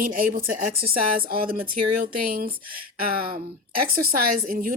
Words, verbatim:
being able to exercise all the material things. Um, exercise and